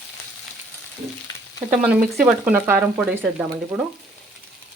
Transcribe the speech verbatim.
అయితే మనం మిక్సీ పట్టుకున్న కారం పొడి వేసేద్దామండి ఇప్పుడు.